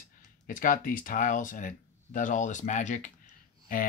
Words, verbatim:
It's got these tiles and it does all this magic.